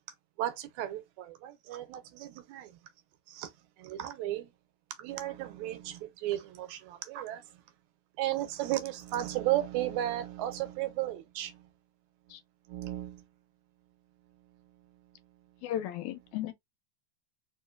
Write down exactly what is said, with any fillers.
what to carry forward and what to leave behind. And in a way, we are the bridge between emotional eras, and it's a big responsibility but also privilege. You're right. And